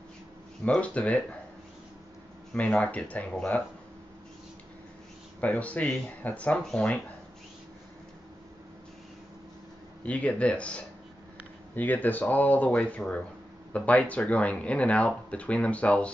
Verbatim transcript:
most of it may not get tangled up, but you'll see at some point you get this. You get this all the way through. The bites are going in and out between themselves